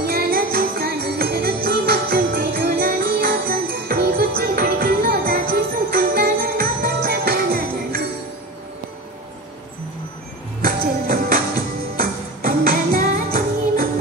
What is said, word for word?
(no speech)